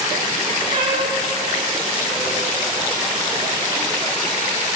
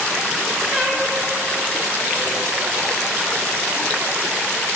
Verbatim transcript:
(no speech)